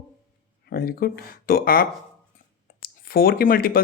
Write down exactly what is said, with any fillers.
Very good. तो आप four के मल्टीपल